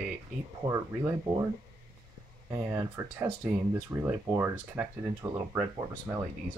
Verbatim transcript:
a eight port relay board, and for testing, this relay board is connected into a little breadboard with some L E Ds